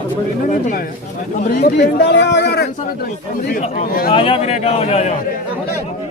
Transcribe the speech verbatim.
ਅਮਰੀਕ ਪਿੰਡ ਵਾਲੇ ਆ ਯਾਰ ਆ ਜਾ ਵੀਰੇ ਗਾ ਜਾ ਜਾ